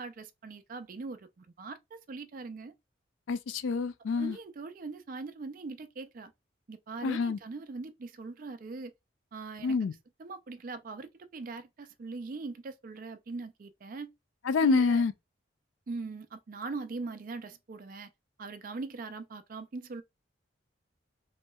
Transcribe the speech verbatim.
Dress பண்ணியிருக்கா அப்படின்னு ஒரு ஒரு வார்த்தை சொல்லிட்டாருங்க. அச்சச்சோ! அப்ப ஆ. வந்து என் தோழி வந்து சாயந்தரம் வந்து என்கிட்ட கேட்கிறா. "இங்க பாரு ஆஹா. என் கணவர் வந்து இப்படி சொல்றாரு. ஆ எனக்கு அது ம். சுத்தமா பிடிக்கல. அப்ப அவர்கிட்ட போய் டைரக்ட்டா சொல்லு. ஏன் என்கிட்ட சொல்ற?" அப்படின்னு நான் கேட்டேன். "இல்ல அதானே. ம் அப்ப நானும் அதே மாரி தான் ட்ரெஸ் போடுவேன். அவரு கவனிக்கிறாரான்னு பார்க்கலாம்" அப்படின்னு சொல்